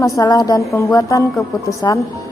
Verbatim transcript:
masalah dan pembuatan keputusan